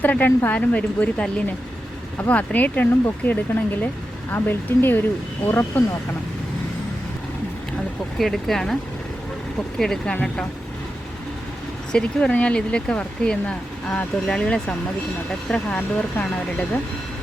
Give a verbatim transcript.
എത്ര ടൺ ഭാരം വരും ഒരു കല്ലിന്. അപ്പോൾ അത്രയും ടണ്ണും പൊക്കിയെടുക്കണമെങ്കിൽ ആ ബെൽറ്റിൻ്റെ ഒരു ഉറപ്പ് നോക്കണം. അത് പൊക്കിയെടുക്കുകയാണ് പൊക്കിയെടുക്കുകയാണ് കേട്ടോ. ശരിക്കും പറഞ്ഞാൽ ഇതിലൊക്കെ വർക്ക് ചെയ്യുന്ന തൊഴിലാളികളെ സമ്മതിക്കണം. എത്ര ഹാർഡ് വർക്കാണ് അവരുടേത്.